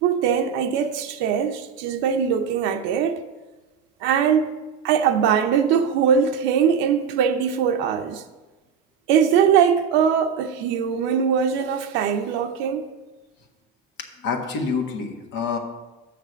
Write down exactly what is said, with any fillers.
But then I get stressed just by looking at it, and I abandon the whole thing in twenty-four hours. Is there like a human version of time blocking? Absolutely. Uh,